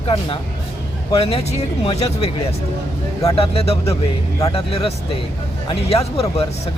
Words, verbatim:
लोकांना पळण्याची एक मजाच वेगळी असते. घाटातले धबधबे, घाटातले रस्ते आणि याचबरोबर सगळे